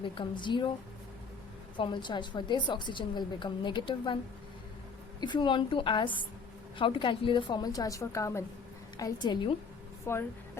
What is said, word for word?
become zero. Formal charge for this oxygen will become negative one. If you want to ask how to calculate the formal charge for carbon, I'll tell you. For